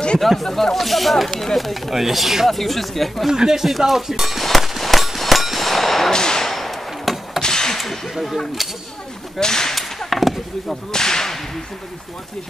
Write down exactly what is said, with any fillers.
Raz, dwa, trzy. Trafił wszystkie. dziesięć za oczy. Okay.